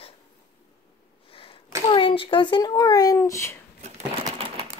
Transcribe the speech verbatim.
Orange goes in orange.